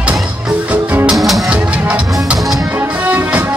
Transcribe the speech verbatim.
(no speech)